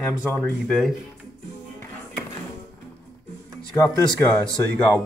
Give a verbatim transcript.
Amazon or eBay. You got this guy, so you got